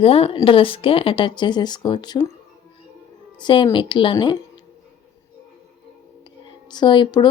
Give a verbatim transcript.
ఇలా డ్రెస్కే అటాచ్ చేసేసుకోవచ్చు సేమ్ ఇట్లానే. సో ఇప్పుడు